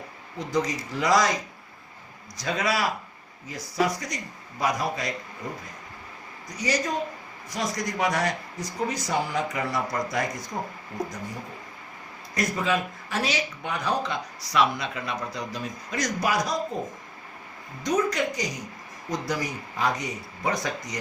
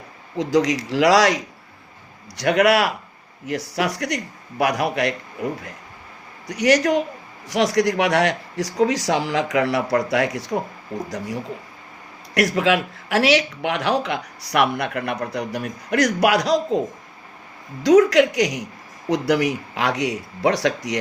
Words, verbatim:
औद्योगिक लड़ाई झगड़ा ये सांस्कृतिक बाधाओं का एक रूप है। तो ये जो सांस्कृतिक बाधा है इसको भी सामना करना पड़ता है किसको? उद्यमियों को। इस प्रकार अनेक बाधाओं का सामना करना पड़ता है उद्यमी को, और इस बाधाओं को दूर करके ही उद्यमी आगे बढ़ सकती है।